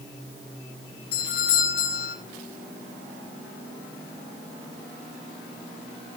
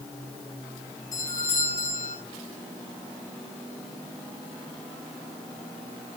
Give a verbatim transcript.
(no speech)